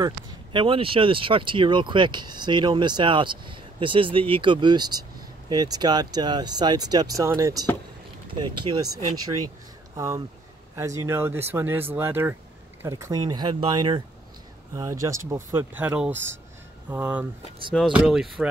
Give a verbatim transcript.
I want to show this truck to you real quick so you don't miss out. This is the EcoBoost. It's got uh, side steps on it, uh, keyless entry. Um, as you know, this one is leather. Got a clean headliner, uh, adjustable foot pedals. Um, smells really fresh.